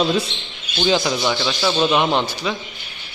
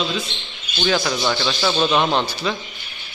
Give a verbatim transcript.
alırız. Buraya atarız arkadaşlar. Burada daha mantıklı.